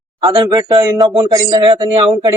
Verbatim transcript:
ಅದನ್ನ ಬಿಟ್ಟು ಇನ್ನೊಬ್ಬನ ಕಡೆಯಿಂದ ಹೇಳ್ತಾನಿ, ಅವನ ಕಡೆ